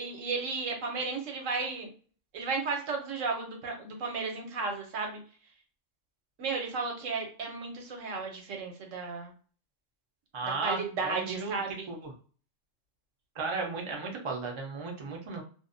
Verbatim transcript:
E ele é palmeirense, ele vai... Ele vai em quase todos os jogos do, do Palmeiras em casa, sabe? Meu, ele falou que é, é muito surreal a diferença da, ah, da qualidade, é, sabe? Tipo, cara, é, muito, é muita qualidade, é muito, muito não.